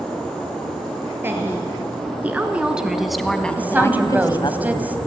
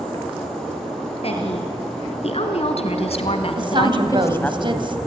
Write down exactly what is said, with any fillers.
Then, the only alternatives to our methodological resistance